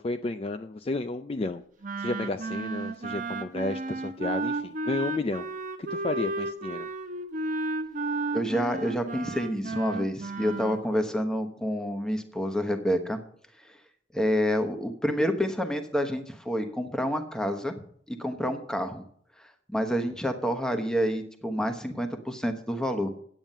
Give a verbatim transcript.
foi por engano, você ganhou um milhão. Seja Mega Sena, seja Fórmula Extra, sorteado, enfim, ganhou um milhão. O que tu faria com esse dinheiro? Eu já, eu já pensei nisso uma vez, e eu estava conversando com minha esposa, Rebeca. É, o, o primeiro pensamento da gente foi comprar uma casa e comprar um carro, mas a gente já torraria aí, tipo, mais cinquenta por cento do valor.